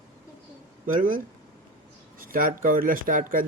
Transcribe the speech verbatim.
બરાબર. સ્ટાર્ટ કહો એટલે સ્ટાર્ટ કરી